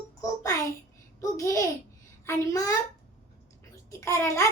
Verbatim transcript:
खूप आहे, तू घे आणि मग मूर्ती करायला